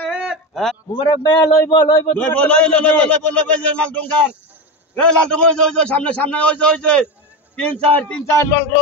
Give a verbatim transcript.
মুবারক ভাই লইব লইব লইব লইব লইব লইব যে লাল ডঙ্গার এই লাল ডঙ্গা ওই যে সামনে সামনে ওই যে ওই যে তিন চার তিন চার